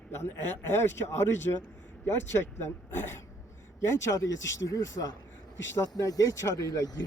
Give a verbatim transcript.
Yani e eğer ki arıcı gerçekten genç arı yetiştiriyorsa, kışlatmaya genç arıyla gir